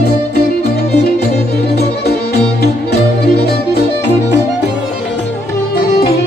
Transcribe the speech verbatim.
(no speech)